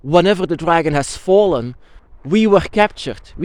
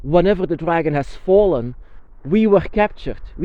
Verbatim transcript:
whenever the dragon has fallen, we were captured.